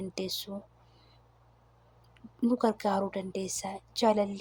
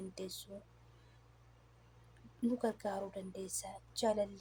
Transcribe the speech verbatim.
dandeessu nu gargaaruu dandeessa. Jaalalli